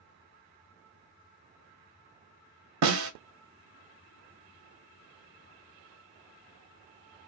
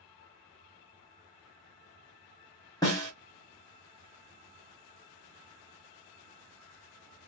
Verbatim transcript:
(no speech)